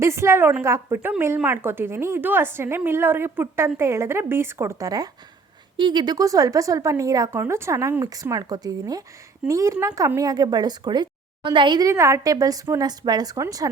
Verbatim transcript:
ಬಿಸಿಲಲ್ಲಿ ಒಣಗಾಕ್ಬಿಟ್ಟು ಮಿಲ್ ಮಾಡ್ಕೊತಿದ್ದೀನಿ. ಇದು ಅಷ್ಟೇ, ಮಿಲ್ ಅವ್ರಿಗೆ ಪುಟ್ ಅಂತ ಹೇಳಿದ್ರೆ ಬೀಸ್ಕೊಡ್ತಾರೆ. ಈಗ ಇದಕ್ಕೂ ಸ್ವಲ್ಪ ಸ್ವಲ್ಪ ನೀರು ಹಾಕ್ಕೊಂಡು ಚೆನ್ನಾಗಿ ಮಿಕ್ಸ್ ಮಾಡ್ಕೊತಿದ್ದೀನಿ. ನೀರನ್ನ ಕಮ್ಮಿಯಾಗೆ ಬಳಸ್ಕೊಳ್ಳಿ. ಒಂದು ಐದರಿಂದ ಆರು ಟೇಬಲ್ ಸ್ಪೂನ್ ಅಷ್ಟು ಬಳಸ್ಕೊಂಡು ಚೆನ್ನಾಗಿ